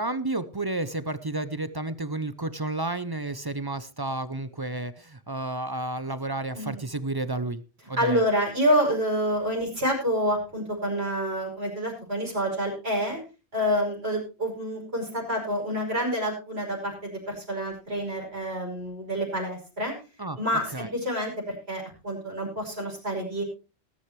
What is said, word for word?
Cambi oppure sei partita direttamente con il coach online e sei rimasta comunque, uhm, a lavorare, a Mh. farti seguire da lui o da lei? Allora, io, uhm, ho iniziato appunto con come ti ho detto con i social e, uhm, ho ho, mhmm, constatato una grande lacuna da parte dei personal trainer, ehm, delle palestre, Ah, ma okay. semplicemente perché appunto non possono stare die